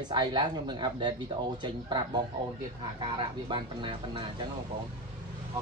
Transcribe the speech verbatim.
ไอ้แล้วยังมึงอัปเดตวิดีโอจริงปรับบองโอนที่หาการะวิบานปนาปนาจังหวะบอง